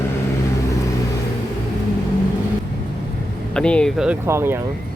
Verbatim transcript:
อันนี้ก็เอิ้นคลองหยัง